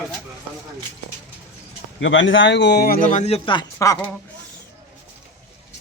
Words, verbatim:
ఇంకా బండి సాగు వంద మంది చెప్తా పాపం